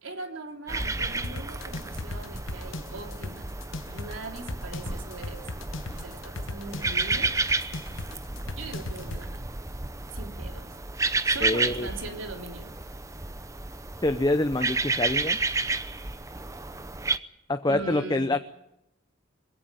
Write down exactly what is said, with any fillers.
Era normal tener una información de que hay óptima, nadie se parece a su herencia. Se le está pasando increíble. Yo digo que sin miedo. Solo por expansión de dominio. ¿Te olvidas del Mangekyou Sharingan? Acuérdate mm. lo que la